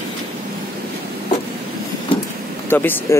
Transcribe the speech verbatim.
तो अब इस